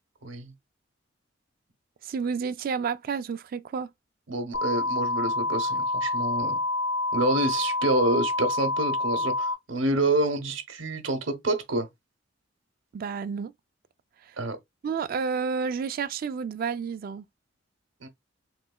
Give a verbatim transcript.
Oui. Si vous étiez à ma place, vous ferez quoi? Bon, euh, moi, je me laisserai passer, hein, franchement. euh. Regardez, c'est super, euh, super sympa notre conversation. On est là, on discute entre potes, quoi. Bah non. Alors, Bon, euh, je vais chercher votre valise, hein.